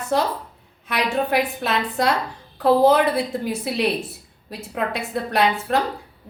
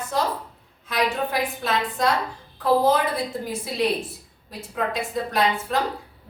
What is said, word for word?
of hydrophytes plants are covered with mucilage which protects the plants from